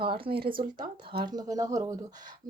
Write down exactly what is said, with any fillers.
гарний результат, гарну винагороду.